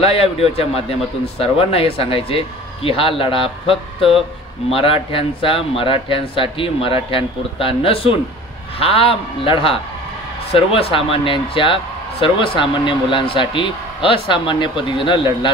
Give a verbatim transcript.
मला या व्हिडिओच्या माध्यमातून सर्वांना हे सांगायचे की हा लढा फक्त मराठ्यांचा मराठ्यांसाठी मराठ्यांपुरता नसून हा लढा सर्वसामान्यांच्या सर्वसामान्य मुलांसाठी असामान्य पद्धतीने लढला